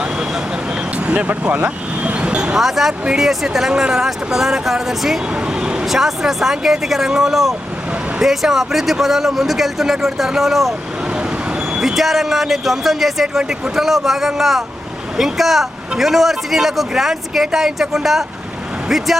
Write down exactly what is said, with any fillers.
నేను పట్టుకోవాలా? ఆజాద్ పీడిఎస్సీ తెలంగాణ రాష్ట్ర ప్రధాన కార్యదర్శి. శాస్త్ర సాంకేతిక రంగంలో దేశం అభివృద్ధి పదంలో ముందుకెళ్తున్నటువంటి తరుణంలో విద్యారంగాన్ని ధ్వంసం చేసేటువంటి కుట్రలో భాగంగా ఇంకా యూనివర్సిటీలకు గ్రాంట్స్ కేటాయించకుండా విద్యా